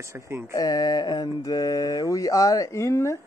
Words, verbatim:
Yes, I think. Uh, and uh, we are in